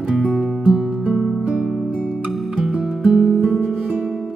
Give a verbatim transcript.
(no speech)